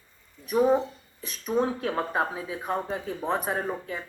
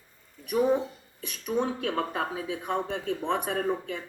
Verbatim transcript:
जो स्टोन के वक्त आपने देखा होगा कि बहुत सारे लोग कहते